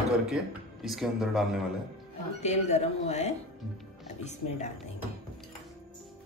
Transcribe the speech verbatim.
करके इसके अंदर डालने वाले हैं। हाँ, तेल गरम हुआ है, अब इसमें डाल देंगे।